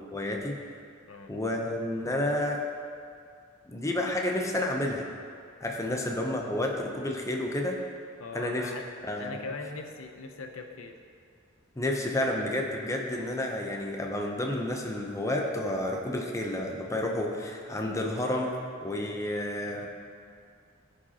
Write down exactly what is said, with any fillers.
هواياتي، وإن أنا دي بقى حاجة نفسي أنا أعملها. عارف الناس اللي هم هواة ركوب الخيل وكده، أنا اه نفسي انا انا آه، كمان نفسي نفسي اركب خيل. نفسي فعلا بجد بجد إن أنا يعني أبقى من ضمن الناس الهواة بتوع ركوب الخيل، لما يروحوا عند الهرم وي...